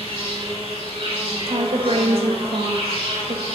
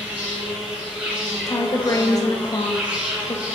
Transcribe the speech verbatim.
Tie the brains in a knot.